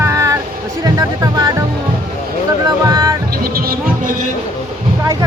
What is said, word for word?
cylinder जिथं वाढवून सगळं वाढ काय